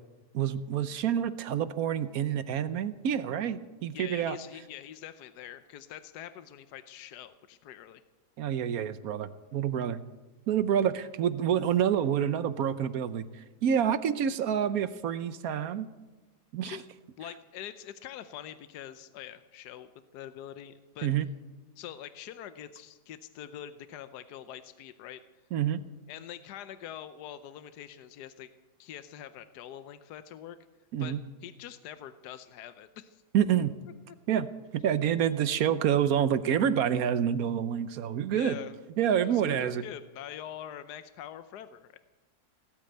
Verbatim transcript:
Was was Shinra teleporting in the anime? Yeah, right. He figured yeah, out. He, yeah, he's definitely there because that's that happens when he fights Shell, which is pretty early. Oh yeah, yeah, his brother, little brother, little brother with, with another with another broken ability. Yeah, I could just uh be a freeze time. Like, and it's it's kind of funny because oh yeah, Shell with that ability, but mm-hmm. so like Shinra gets gets the ability to kind of like go light speed, right? Mm-hmm. And they kind of go, well, the limitation is he has to he has to have an Adola link for that to work, but mm-hmm. he just never doesn't have it. yeah, yeah. Then the Shell goes on like everybody has an Adola link, so we're good. Yeah, yeah everyone so has it. Good. Now y'all are at max power forever.